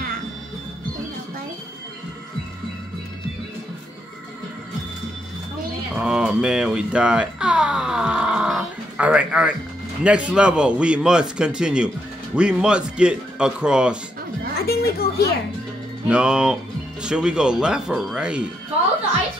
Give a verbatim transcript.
Oh man, we died. Ah! All right, all right. Next level, we must continue. We must get across. I think we go here. No. Should we go left or right? Follow the ice